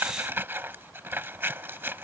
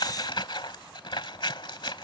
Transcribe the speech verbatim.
(no speech)